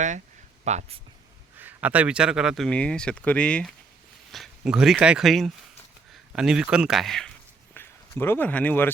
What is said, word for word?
काय पाच. आता विचार करा तुम्ही, शेतकरी घरी काय खाईन आणि विकन काय, बरोबर. आणि वर्ष